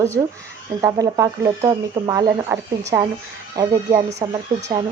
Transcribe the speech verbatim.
రోజు నేను తమలపాకులతో మీకు మాలను అర్పించాను, నైవేద్యాన్ని సమర్పించాను.